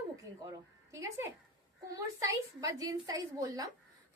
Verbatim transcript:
Booking করো, ঠিক আছে। কোমর সাইজ বা জিন্স সাইজ বললাম।